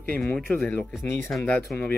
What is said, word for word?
y mucho de lo que es Nissan, Datsun, obviamente.